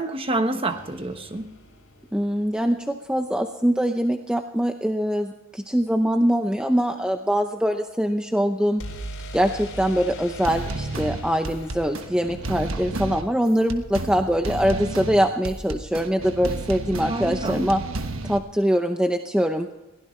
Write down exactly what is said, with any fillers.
kuşağa nasıl aktarıyorsun? Imm, yani, çok fazla aslında yemek yapma, eee, için zamanım olmuyor ama, eee, bazı, böyle, sevmiş olduğum, gerçekten, böyle, özel, işte, ailemize özgü yemek tarifleri falan var. Onları mutlaka, böyle, arada sırada yapmaya çalışıyorum ya da, böyle, sevdiğim Harika. arkadaşlarıma tattırıyorum, denetiyorum.